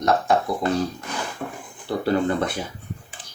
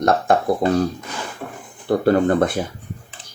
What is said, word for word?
laptop ko kung tutunog na ba siya.